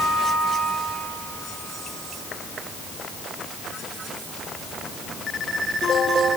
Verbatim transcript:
(no speech)